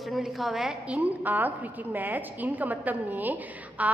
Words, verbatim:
में लिखा हुआ है इन आ क्रिकेट मैच। इन का मतलब ने